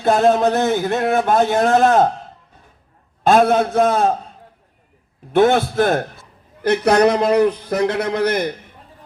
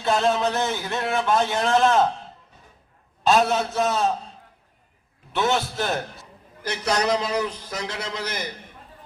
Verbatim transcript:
कार्यामध्ये हिरेंद्र भाग घेणारा आज आमचा दोस्त एक चांगला माणूस संघटनेमध्ये